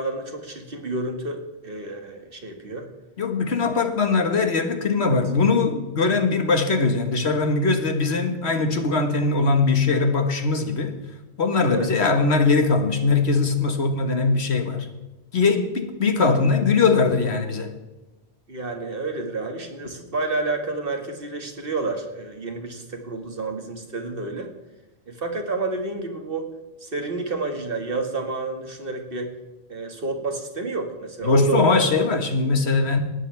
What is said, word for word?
çok çirkin bir görüntü e, şey yapıyor. Yok, bütün apartmanlarda her yerde klima var. Bunu gören bir başka göz, yani dışarıdan bir gözle bizim aynı çubuk antenli olan bir şehre bakışımız gibi. Onlar da bize ya bunlar geri kalmış, merkez ısıtma soğutma denen bir şey var diye büyük altından gülüyorlardır yani bize. Yani öyledir abi. Şimdi ısıtmayla alakalı merkezileştiriyorlar. E, yeni bir site kurulduğu zaman bizim sitede de öyle. E, fakat ama dediğin gibi bu serinlik amacıyla yaz zamanını düşünerek bir e, soğutma sistemi yok mesela. Dostum ama şey var şimdi mesela ben